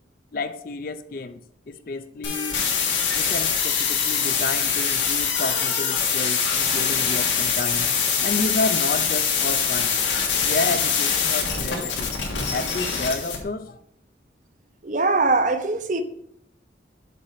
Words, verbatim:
like serious games, especially which are specifically designed to improve cognitive skills, including reaction time. And these are not just for fun; they are educational or therapeutic. Have you heard of those? Yeah, I think see